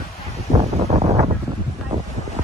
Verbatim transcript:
(no speech)